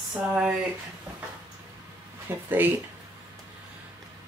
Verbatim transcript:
So have the